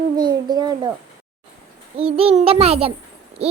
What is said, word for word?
Video ഇടും. ഇതിൻ്റെ മരം